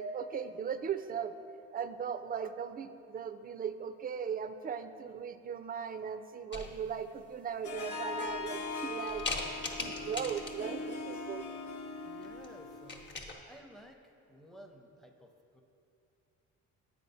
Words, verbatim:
Okay, do it yourself, and don't like don't be don't be like, okay, I'm trying to read your mind and see what you like, because you're never gonna find out what you like. Clothes, that's difficult. Yes, I like one type of